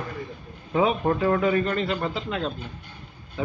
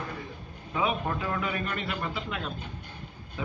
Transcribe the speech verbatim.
तो फोटो वोटो रिकॉर्डिंग सब खतरनाक अपनी।